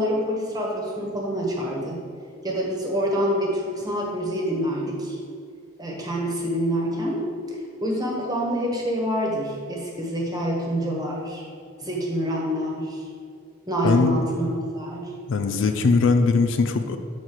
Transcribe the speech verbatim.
Böyle polis radyosunu falan açardı ya da biz oradan bir Türk sanat müziği dinlerdik, eee, kendisi dinlerken. O yüzden kulağımda hep şey vardır, eski Zekai Tuncalar, Zeki Mürenler, Nalan Ben Altınordular. yani Zeki Müren benim için çok